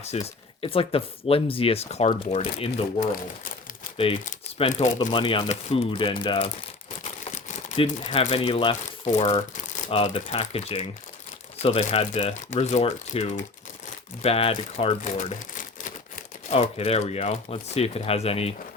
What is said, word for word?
boxes. It's like the flimsiest cardboard in the world. They spent all the money on the food and uh, didn't have any left for uh, the packaging, so they had to resort to bad cardboard. Okay, there we go. Let's see if it has any